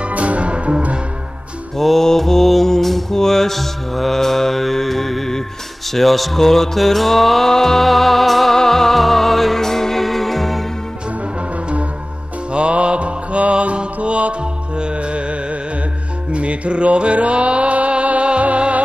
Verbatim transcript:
Ovunque sei, se ascolterai accanto a te mi troverai.